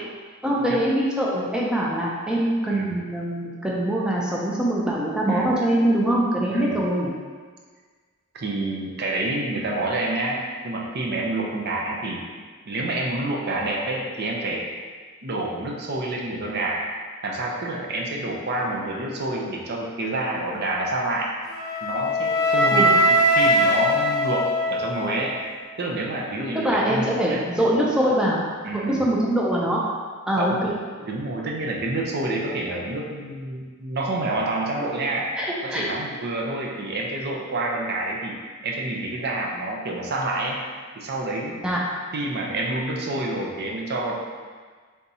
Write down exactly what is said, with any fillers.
Ơ, cái em đi chợ em bảo là em cần ừm, cần mua gà sống xong rồi bảo người ta bó vào cho em thôi đúng không? Cái đấy em biết rồi. Thì cái đấy người ta bó cho em nhá, nhưng mà khi mà em luộc con gà ấy thì nếu mà em muốn luộc gà đẹp ấy thì em phải đổ nước sôi lên người con gà. Làm sao tức là em sẽ đổ qua một lượt nước sôi để cho cái da của con gà nó săn lại, nó sẽ không bị Ừ. khi mà nó luộc ở trong nồi ấy. Tức là nếu mà ví dụ như Tức là là em sẽ không phải em dội nước sôi vào, ừ, dội nước sôi một trăm độ vào nó. À, ok. không, đúng rồi, tất nhiên là cái nước sôi đấy nó phải là nước, nó không phải hoàn toàn một trăm độ nha, nó chỉ nóng vừa vừa thôi, thì em sẽ dội qua con gà đấy thì em sẽ nhìn thấy cái da của nó kiểu nó săn lại ấy. Thì sau đấy Dạ. khi mà em đun nước sôi rồi thì em mới cho